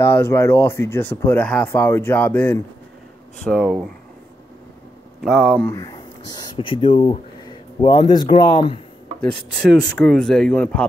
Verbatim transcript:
dollars right off you just to put a half hour job in. So um what you do, well, on this Grom there's two screws there. You want to pop